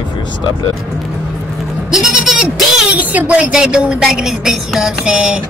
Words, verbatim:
If you stop that. It's your boy Zaido, we back in this bitch, you know what I'm saying?